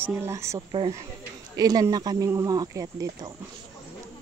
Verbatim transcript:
nila. Super ilan na kaming umaakyat dito.